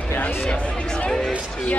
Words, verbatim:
Space to